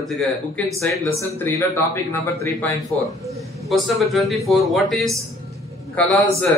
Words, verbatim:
Book inside lesson three, topic number three point four. Question number twenty-four. What is Kala-Zar?